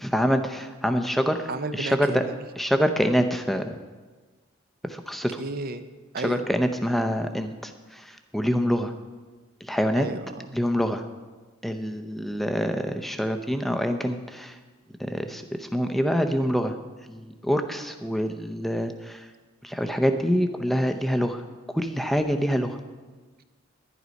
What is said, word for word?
فعمل عمل شجر. عمل منها الشجر ده كائن. الشجر كائنات في في قصته. اوكي. شجر ايوه. كائنات اسمها انت، وليهم لغة. الحيوانات ايوه. ليهم لغة. ال- الشياطين او ايا كان اس- اسمهم ايه بقى ليهم لغة. الاوركس وال والحاجات دي كلها ليها لغة. كل حاجة ليها لغة.